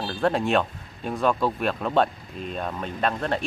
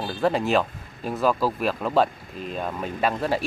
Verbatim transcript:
được rất là nhiều, nhưng do công việc nó bận thì mình đăng rất là ít.